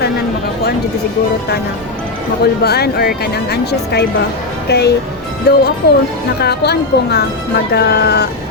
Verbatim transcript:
tanan makakuan dito siguro tanang makulbaan or kanang anxious kay ba kay though ako nakakuan ko nga mag